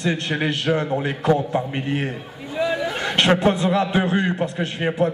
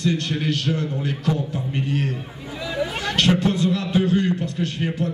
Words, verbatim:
Chez les jeunes, on les compte par milliers. Je fais pas du rap de rue parce que je viens pas